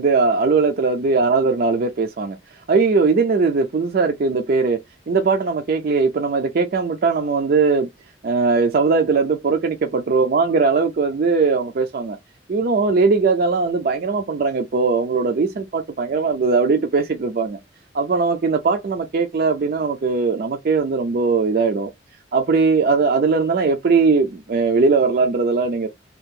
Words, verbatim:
வந்து அலுவலகத்துல வந்து யாராவது ஒரு நாலு பேர் பேசுவாங்க. "ஐய்யய்யோ! இது என்னது இது? புதுசா இருக்கு இந்த பேரு. இந்த பாட்டு நம்ம கேட்கலையே. இப்ப நம்ம இத கேட்காம விட்டா நம்ம வந்து அ சமுதாயத்துல இருந்து புறக்கணிக்கப்பட்டுருவோமாங்கிற அளவுக்கு வந்து அவங்க பேசுவாங்க. இவனும் லேடி காகாலாம் வந்து பயங்கரமா பண்றாங்க இப்போ. அவங்களோட ரீசென்ட் பாட்டு பயங்கரமா இருந்தது அப்டின்ட்டு பேசிட்டு இருப்பாங்க. அப்ப நமக்கு இந்த பாட்டு நம்ம கேட்கல அப்டின்னா, நமக்கு நமக்கே வந்து ரொம்ப இதாயிடும். அப்படி அது அதுல இருந்தெல்லாம் எப்படி அ வெளில வரலான்றதெல்லாம் நீங்க